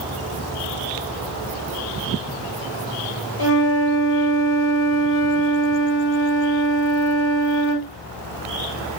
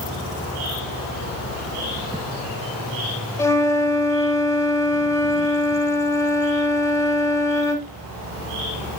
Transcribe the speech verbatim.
(no speech)